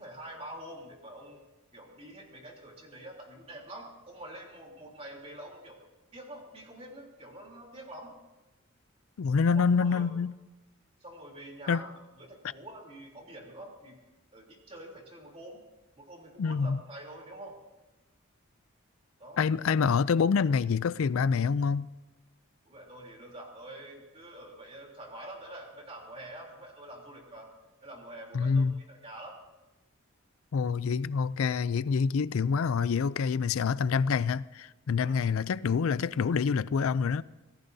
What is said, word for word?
phải hai ba hôm để mà ông kiểu đi hết mấy cái ở trên đấy, tại vì đẹp lắm. Ông mà lên một, một ngày về là ông kiểu tiếc lắm, đi không hết nữa, kiểu nó, nó tiếc lắm. Ủa, nó, nó, nó, nó, nó... Xong rồi về nhà với thành phố thì có biển nữa, thì ở ít chơi phải chơi một hôm, một hôm thì cũng mất là một ngày thôi, đúng không? Đó. Ai, ai mà ở tới bốn năm ngày vậy có phiền ba mẹ không không? Bố mẹ tôi thì đơn giản thôi, cứ ở vậy thoải mái lắm. Đấy là với cả mùa hè á, bố mẹ tôi làm du lịch mà, nên là mùa hè bố mẹ tôi cũng đi ở nhà lắm. Ồ vậy ok, vậy vậy giới thiệu quá rồi, vậy ok, vậy mình sẽ ở tầm năm ngày ha. Mình năm ngày là chắc đủ là chắc đủ để du lịch quê ông rồi đó.